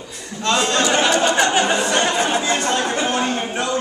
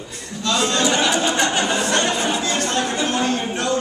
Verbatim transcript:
Uh,